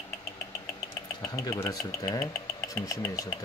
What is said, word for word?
한 겹을 했을 때 중심에 있을 때